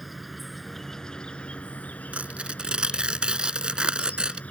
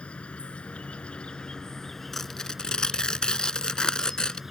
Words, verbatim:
(no speech)